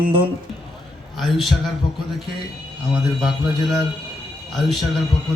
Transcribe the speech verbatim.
আয়ুষ শাখার পক্ষ থেকে আমাদের বাঁকুড়া জেলার আয়ুষ শাখার পক্ষ